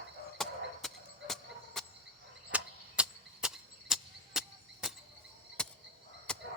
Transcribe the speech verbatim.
(no speech)